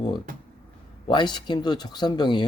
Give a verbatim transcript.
뭐 와이스킴도 적산병이에요.